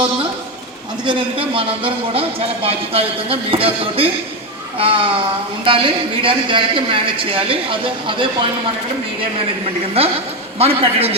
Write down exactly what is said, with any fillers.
అందుకేనంటే మనందరం కూడా చాలా బాధ్యతాయుతంగా మీడియాతోటి ఉండాలి, మీడియాని జాగ్రత్తగా మేనేజ్ చేయాలి. అదే అదే పాయింట్ మనం ఇక్కడ మీడియా మేనేజ్మెంట్ కింద మనం పెట్టడం